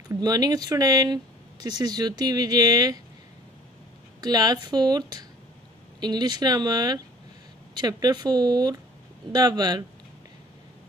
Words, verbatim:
Good morning student, this is Jyoti Vijay, class fourth, English grammar, chapter four, the verb.